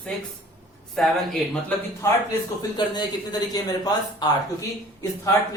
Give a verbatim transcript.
Six seven eight, मतलब कि third place को फिल करने के कितने तरीके हैं मेरे पास? आठ, क्योंकि इस थर्ड